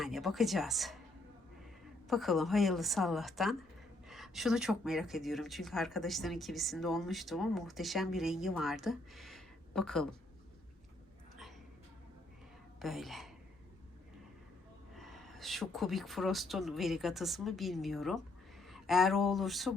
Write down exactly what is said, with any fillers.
Yani bakacağız. Bakalım hayırlısı Allah'tan. Şunu çok merak ediyorum. Çünkü arkadaşların kimisinde olmuştu ama muhteşem bir rengi vardı. Bakalım. Böyle. Şu Kubik Frost'un Variegatus'u mı bilmiyorum. Eğer o olursa